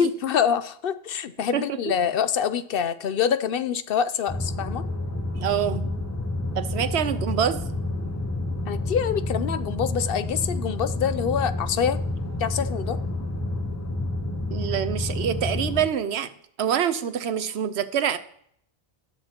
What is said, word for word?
أيوه باحب الرقص أوي ك كرياضة كمان مش كرقص رقص فاهمة؟ اه. طب سمعتي عن الجمباز؟ أنا كتير أوي بيكلموني على الجمباز بس I guess الجمباز ده اللي هو عصاية في عصاية في الموضوع. لا، مش هي تقريبا يعني. هو انا مش متخيل، مش متذكره